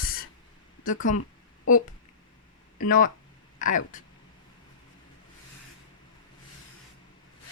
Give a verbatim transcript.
to come up, not out.